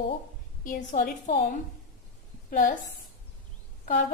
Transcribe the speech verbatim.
in solid form plus carbon